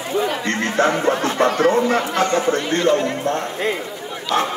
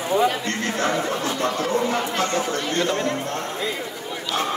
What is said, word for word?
imitando a tu patrona has aprendido aún más.